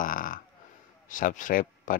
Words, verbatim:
Subscribe pada